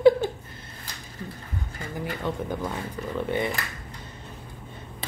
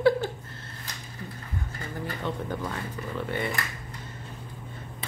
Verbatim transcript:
Okay, let me open the blinds a little bit.